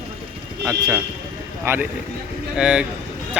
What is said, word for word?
আচ্ছা, আর